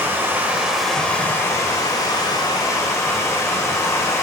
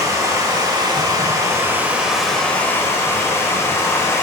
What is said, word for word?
(no speech)